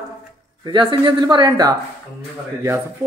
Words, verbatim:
റിജാസ് ഇനി എന്തെങ്കിലും പറയണ്ട? റിജാസ്